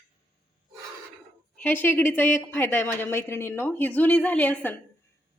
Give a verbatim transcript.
ह्या शेगडीचा एक फायदा आहे माझ्या मैत्रिणींनो, ही जुनी झाली असन